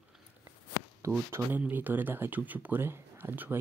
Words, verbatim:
তো চলেন ভিতরে দেখাই চুপ চুপ করে। আর ভাই